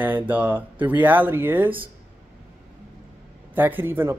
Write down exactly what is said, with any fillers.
And uh, the reality is that could even